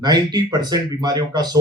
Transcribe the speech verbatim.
नब्बे परसेंट बीमारियों का